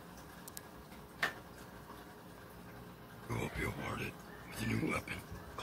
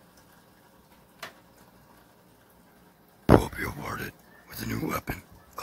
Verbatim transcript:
Hope you awarded with a new weapon.